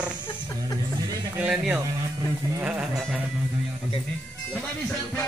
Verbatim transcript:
milenial. Oke.